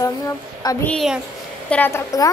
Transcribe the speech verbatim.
मतलब अभी तेरह तक